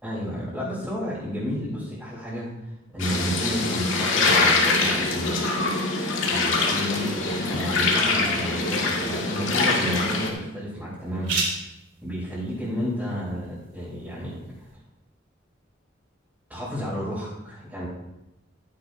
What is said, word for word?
أيوه، أيوه. لأ بس هو جميل بُصّي أحلى حاجة إن الإنسان يكون متقبّل إن في حد مختلف معاك تمامًا، بيخلّيك إن أنت آآ يعني تحافظ على روحك، يعني